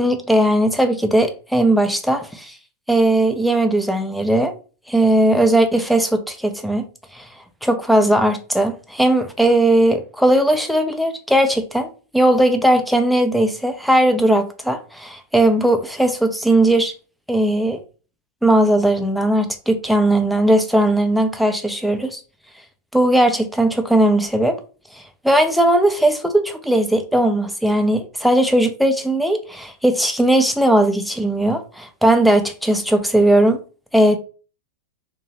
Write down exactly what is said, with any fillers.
Kesinlikle, yani, tabii ki de en başta, eee, yeme düzenleri, eee, özellikle fast food tüketimi çok fazla arttı. Hem, eee, kolay ulaşılabilir gerçekten yolda giderken neredeyse her durakta, eee, bu fast food zincir, eee, mağazalarından, artık dükkânlarından, restoranlarından karşılaşıyoruz. Bu gerçekten çok önemli sebep ve aynı zamanda fast food'un çok lezzetli olması. Yani, sadece çocuklar için değil, yetişkinler için de vazgeçilmiyor. Ben de açıkçası çok seviyorum. Eee